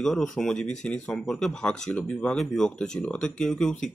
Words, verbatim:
ও শ্রমজীবী শ্রেণীর সম্পর্কে ভাগ ছিল, বিভাগে বিভক্ত ছিল। অর্থাৎ কেউ কেউ